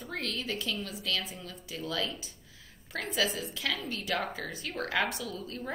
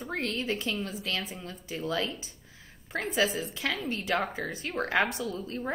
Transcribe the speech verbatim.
Three, the king was dancing with delight. Princesses can be doctors. You were absolutely right.